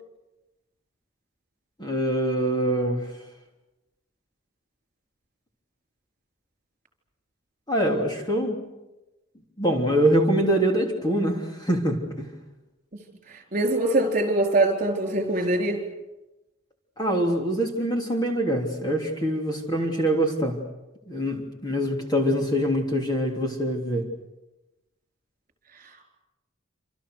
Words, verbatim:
Ee, ah, é, eu acho que eu. Bom, eu recomendaria o Deadpool, né? Mesmo você não tendo gostado tanto, você recomendaria? Ah, os, os dois primeiros são bem legais. Eu acho que você provavelmente iria gostar. Eu- Mesmo que talvez não seja muito o gênero que você vê.